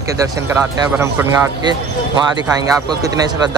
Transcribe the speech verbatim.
के दर्शन कराते हैं ब्रह्मकुंड घाट के, वहाँ दिखाएंगे आपको कितने श्रद्धा